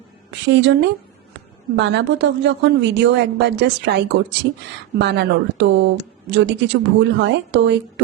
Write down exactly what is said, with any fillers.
সেই জন্যে বানাবো তো যখন ভিডিও একবার জাস্ট ট্রাই করছি বানানোর, তো যদি কিছু ভুল হয় তো একটু